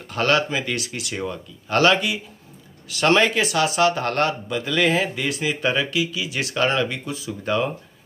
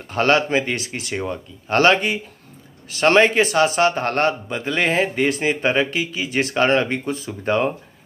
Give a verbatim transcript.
हालात में देश की सेवा की। हालांकि समय के साथ साथ हालात बदले हैं, देश ने तरक्की की, जिस कारण अभी कुछ सुविधाओं